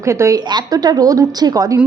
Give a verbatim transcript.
মুখে তো এতটা রোদ উঠছে কদিন